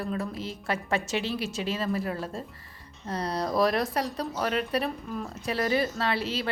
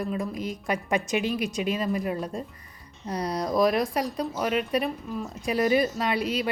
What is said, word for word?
ഇങ്ങോട്ടും ഈ പച്ചടിയും കിച്ചടിയും തമ്മിലുള്ളത്. ഓരോ സ്ഥലത്തും ഓരോരുത്തരും ചിലർ നാളി ഈ